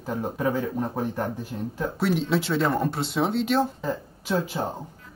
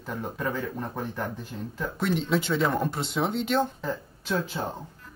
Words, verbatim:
per avere una qualità decente. Quindi noi ci vediamo a un prossimo video e ciao ciao.